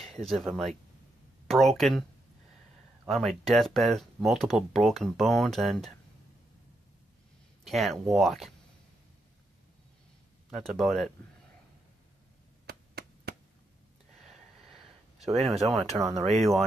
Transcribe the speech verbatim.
as if I'm like broken on my deathbed, multiple broken bones, and can't walk. That's about it. So anyways, I want to turn on the radio on